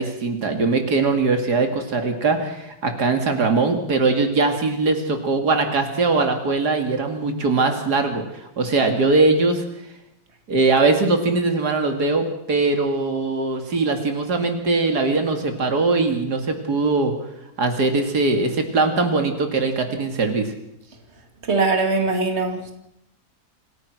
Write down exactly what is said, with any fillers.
distinta. Yo me quedé en la Universidad de Costa Rica, acá en San Ramón, pero ellos ya sí les tocó Guanacaste o Alajuela y era mucho más largo. O sea, yo de ellos eh, a veces los fines de semana los veo, pero sí, lastimosamente la vida nos separó y no se pudo hacer ese, ese plan tan bonito que era el catering service. Claro, me imagino.